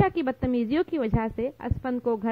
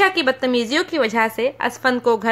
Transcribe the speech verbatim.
की बदतमीजियों की वजह से असफंद को घर